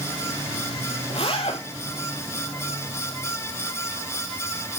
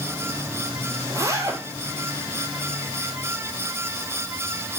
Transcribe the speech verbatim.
(no speech)